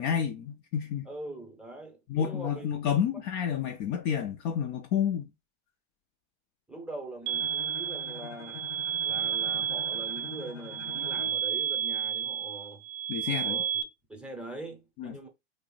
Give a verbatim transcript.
ngay. Ừ, đấy, Một nhưng mà là mình nó cấm, bắt hai là mày phải mất tiền, không là nó thu. lúc đầu là mình cũng nghĩ rằng là là là họ là những người mà đi làm ở đấy gần nhà thì họ Để xe đấy. họ để xe đấy. Thế Vâng. nhưng mà